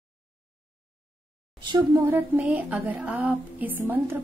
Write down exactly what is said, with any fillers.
शुभ मुहूर्त में अगर आप इस मंत्र